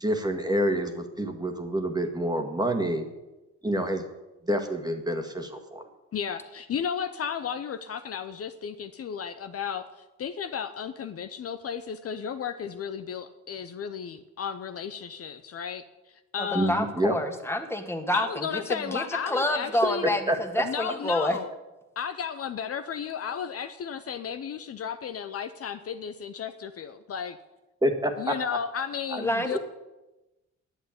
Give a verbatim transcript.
different areas with people with a little bit more money, you know, has definitely been beneficial for me. Yeah. You know what, Todd, while you were talking, I was just thinking too, like about thinking about unconventional places, because your work is really built, is really on relationships, right? Um, the golf course. Yeah. I'm thinking golfing. Get, say, your, like, get your clubs actually, going back, because that's no, where you're no. going. I got one better for you. I was actually going to say maybe you should drop in a Lifetime Fitness in Chesterfield. Like, you know, I mean, like